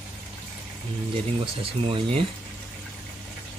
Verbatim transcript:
hmm, jadi nggak usah semuanya.